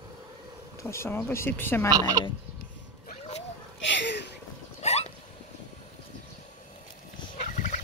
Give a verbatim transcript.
To samo, bo się przemanają.